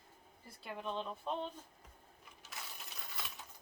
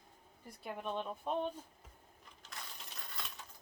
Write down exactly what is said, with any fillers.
Just give it a little fold.